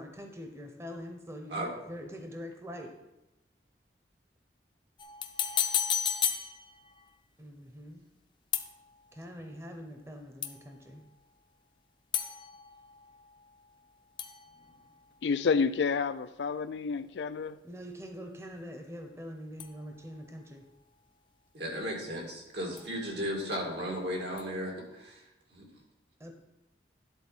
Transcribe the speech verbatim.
country if you're a felon, so you can take a direct flight. Mm-hmm. Canada ain't having the felons in their country. You said you can't have a felony in Canada? No, you can't go to Canada if you have a felony, then they're gonna let you in the country. Yeah, that makes sense, because fugitives try to run away down there.